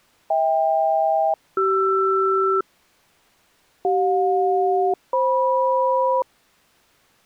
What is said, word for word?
(no speech)